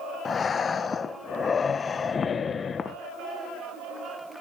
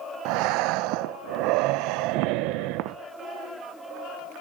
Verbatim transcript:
(no speech)